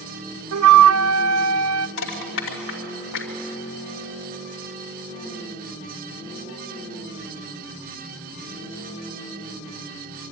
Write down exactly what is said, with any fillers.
(no speech)